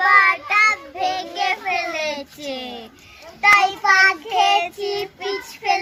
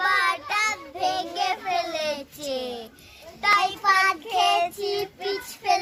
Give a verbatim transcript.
পাটা ভেঙে ফেলেছে, তাই পাট খেয়েছি পিচ ফেলে।